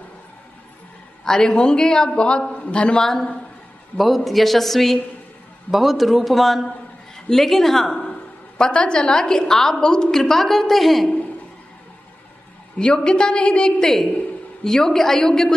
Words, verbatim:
अरे होंगे आप बहुत धनवान, बहुत यशस्वी, बहुत रूपवान, लेकिन हाँ पता चला कि आप बहुत कृपा करते हैं, योग्यता नहीं देखते, योग्य अयोग्य